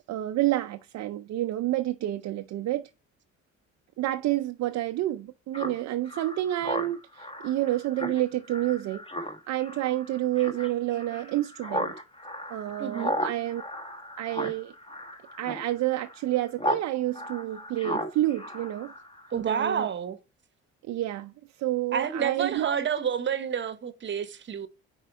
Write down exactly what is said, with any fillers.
uh, relax and you know meditate a little bit. That is what I do, you know. And something I'm, you know, something related to music I'm trying to do is, you know, learn an instrument. uh, Mm-hmm. I am I I as a actually as a kid I used to play flute, you know. The Wow. Yeah, I so have never I heard a woman uh, who plays flute.